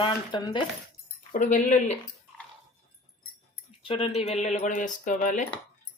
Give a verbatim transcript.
బాగుంటుంది. ఇప్పుడు వెల్లుల్లి చూడండి, వెల్లుల్లి కూడా వేసుకోవాలి.